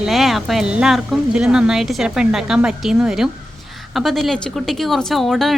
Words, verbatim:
അല്ലേ. അപ്പോൾ എല്ലാവർക്കും ഇതിൽ നന്നായിട്ട് ചിലപ്പോൾ ഉണ്ടാക്കാൻ പറ്റിയെന്ന് വരും. അപ്പോൾ ഇത് ലച്ചുക്കുട്ടിക്ക് കുറച്ച് ഓർഡർ